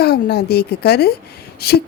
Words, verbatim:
भावना देखकर